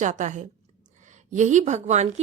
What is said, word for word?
जाता है। यही भगवान की